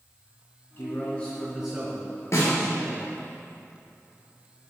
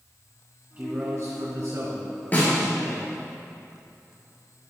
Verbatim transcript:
He rose from the sofa.